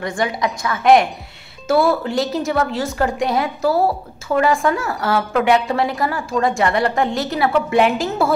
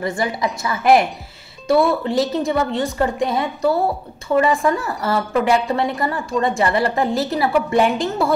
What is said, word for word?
Result अच्छा है। तो लेकिन जब आप यूज़ करते हैं तो थोड़ा सा ना प्रोडक्ट मैंने कहा ना थोड़ा ज़्यादा लगता है, लेकिन आपका ब्लेंडिंग बहुत